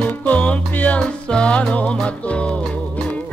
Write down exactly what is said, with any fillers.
Tu confianza lo mató.